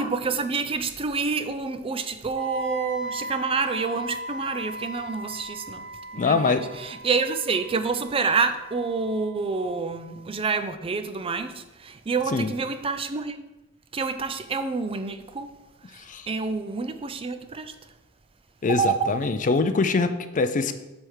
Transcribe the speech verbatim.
Porque eu sabia que ia destruir o, o, o Shikamaru, e eu amo Shikamaru, e eu fiquei, não, não vou assistir isso, não. Não, mas... E aí eu já sei que eu vou superar o, o Jiraiya morrer e tudo mais, e eu vou Sim. ter que ver o Itachi morrer. Porque o Itachi é o único, é o único Uchiha que presta. Exatamente, é o único Uchiha que presta.